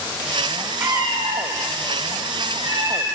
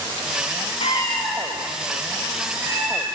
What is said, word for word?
(no speech)